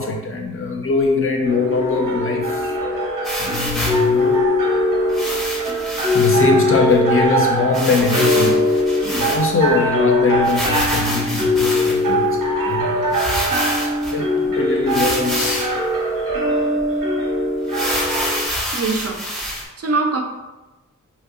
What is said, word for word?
Perfect. And uh, glowing red no longer life. The same star that gave us warmth and energy also marked the return of the Yes, sure. So now come.